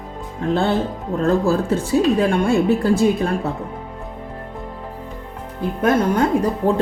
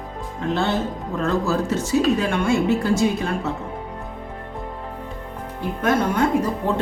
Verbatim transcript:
நல்லா ஓரளவுக்கு வறுத்துருச்சு. இதை நம்ம எப்படி கஞ்சி வைக்கலான்னு பார்க்கலாம். இப்போ நம்ம இதை போட்டு